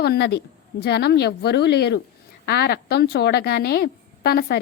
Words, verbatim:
ఉన్నది. జనం ఎవ్వరూ లేరు. ఆ రక్తం చూడగానే తన